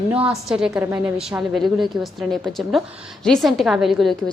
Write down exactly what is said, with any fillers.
ఎన్నో ఆశ్చర్యకరమైన విషయాలు వెలుగులోకి వస్తున్న నేపథ్యంలో రీసెంట్గా వెలుగులోకి